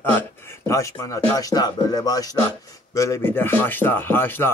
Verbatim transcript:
Taş bana taşla böyle başla. Böyle bir de haşla haşla.